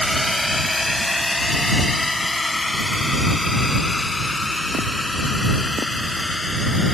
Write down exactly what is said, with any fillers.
(no speech)